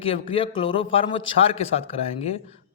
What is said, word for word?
की अभिक्रिया क्लोरोफॉर्म और क्षार के साथ कराएंगे